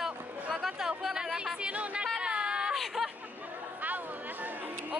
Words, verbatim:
แล้วก็เจอเพื่อนอะไรนะคะฮัลโหลเอาเลย